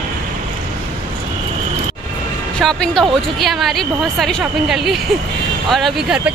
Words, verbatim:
shopping तो हो चुकी है हमारी, बहुत सारी शॉपिंग कर ली और अभी घर पे